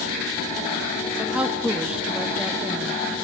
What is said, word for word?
But how cool was that then?